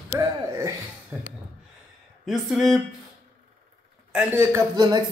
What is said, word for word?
Hey. You sleep and wake up the next